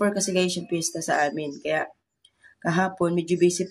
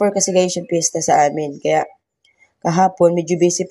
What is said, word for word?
for kasi guys yung piyesta sa amin. Kaya kahapon medyo busy